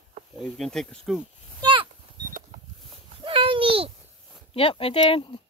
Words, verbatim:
He's gonna take a scoop. Yeah. Mommy. Yep, right there.